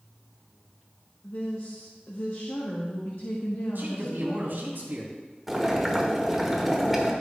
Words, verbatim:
This, this shutter will be taken down. Cheek of the immortal Shakespeare.